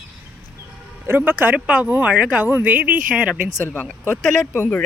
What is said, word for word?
ரொம்ப கருப்பாகவும் அழகாகவும் wavy hair அப்படின்னு சொல்லுவாங்க. கொத்தலர் பூங்குழல்